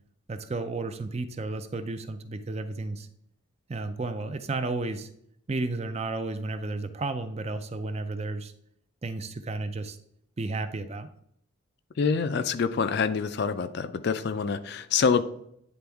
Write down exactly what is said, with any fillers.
Let's go order some pizza or let's go do something because everything's uh, going well. It's not always meetings are not always whenever there's a problem, but also whenever there's things to kind of just be happy about. Yeah, yeah, that's a good point. I hadn't even thought about that, but definitely want to celebrate